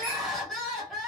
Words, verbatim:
(no speech)